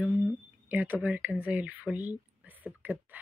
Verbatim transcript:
اليوم يعتبر كان زي الفل، بس بجد